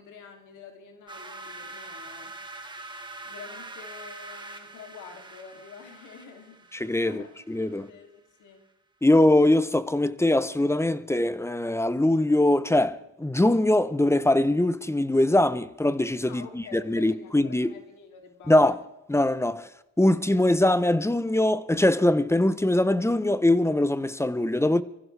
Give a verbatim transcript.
tre anni della triennale, veramente un traguardo arrivare. Ci credo, ci credo. Sì, sì, sì. Io, io sto come te assolutamente eh, a luglio, cioè giugno dovrei fare gli ultimi due esami, però ho deciso di Ah, ok, ok, dividermeli, ma non hai quindi finito di base. no, no, no, no. Ultimo esame a giugno, eh, cioè scusami, penultimo esame a giugno e uno me lo sono messo a luglio. Dopo